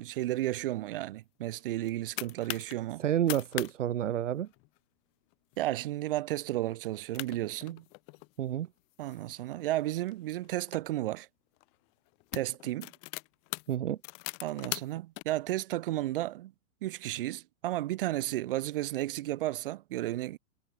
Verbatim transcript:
şeyleri yaşıyor mu yani? Mesleğiyle ilgili sıkıntılar yaşıyor mu? Senin nasıl sorunlar var abi? Ya şimdi ben tester olarak çalışıyorum biliyorsun. Hı hı. Ondan sonra ya bizim bizim test takımı var. Test team. Hı hı. Ondan sonra ya test takımında üç kişiyiz ama bir tanesi vazifesini eksik yaparsa, görevini